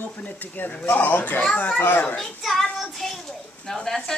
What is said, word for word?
Open it together. Oh, okay. All right. McDonald's Haley. No, that's